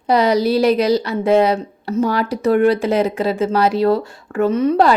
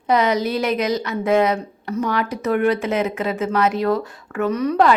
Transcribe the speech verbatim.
லீலைகள் அந்த மாட்டு தொழுவத்தில் இருக்கிறது மாதிரியோ ரொம்ப